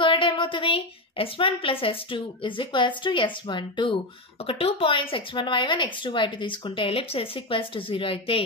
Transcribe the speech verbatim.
Word ఏమవుతుంది yes one plus S two is equals to yes one two. ఒక two points X one why one X two y two తీసుకుంటే ellipse S equals to zero అయితే